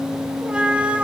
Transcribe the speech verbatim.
(no speech)